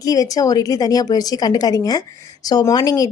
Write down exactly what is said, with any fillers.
இட்லி வச்ச ஒரு இட்லி தனியாக போயிடுச்சு, கண்டுக்காதீங்க. So morning